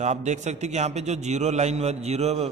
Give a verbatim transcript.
तो आप देख सकते हैं कि यहाँ पे जो जीरो लाइन जीरो